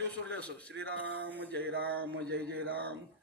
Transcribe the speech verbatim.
Shriram Jai Ram Jai Jai Ram.